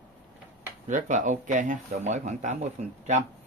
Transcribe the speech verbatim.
Rất là ok ha, độ mới khoảng tám mươi phần trăm.